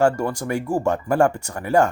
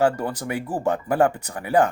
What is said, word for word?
doon sa may gubat malapit sa kanila.